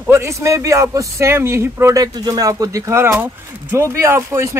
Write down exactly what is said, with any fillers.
और इसमें भी आपको सेम यही प्रोडक्ट जो मैं आपको दिखा रहा हूँ, जो भी आपको इसमें